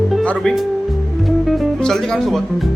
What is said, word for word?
हा रुबी तू चलते का सोबत?